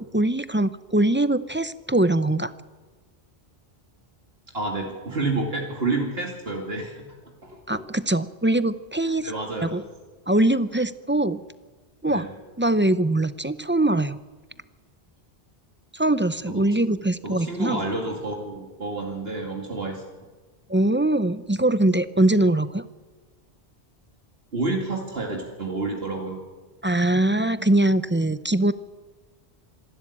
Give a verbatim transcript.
올리 그럼 올리브 페스토 이런 건가? 아, 네. 올리브 페, 올리브 페스토요. 네. 아, 그쵸. 올리브 네, 페이스라고. 맞아요. 아, 올리브 페스토. 우와, 네. 나 왜 이거 몰랐지? 처음 알아요. 처음 들었어요. 저도, 올리브 저도 페스토가 있구나. 친구가 알려줘서 먹어봤는데 엄청 맛있어요. 오, 이거를 근데 언제 넣으라고요? 오일 파스타에 좀 어울리더라고요. 아, 그냥 그 기본